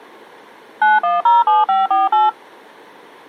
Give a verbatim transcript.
(no speech)